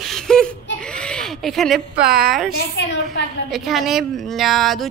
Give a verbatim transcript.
এখানে পার্স, এখানে দুই